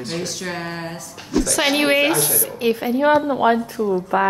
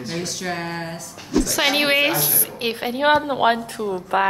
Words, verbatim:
very stressed. Very so anyways, if anyone want to buy